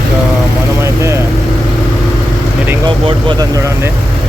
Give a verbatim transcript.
మనమైతే ఇక్కడ ఇంకో బోట్ పోతాను చూడండి.